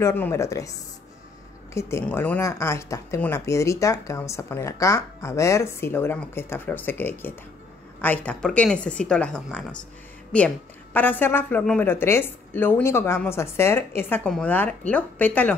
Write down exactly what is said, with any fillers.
Flor número tres. ¿Qué tengo? ¿Alguna? Ah, está. Tengo una piedrita que vamos a poner acá. A ver si logramos que esta flor se quede quieta. Ahí está. Porque necesito las dos manos. Bien. Para hacer la flor número tres, lo único que vamos a hacer es acomodar los pétalos